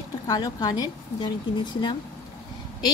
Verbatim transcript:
একটা কালো কানের যা আমি কিনেছিলাম।